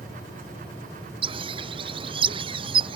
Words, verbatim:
(no speech)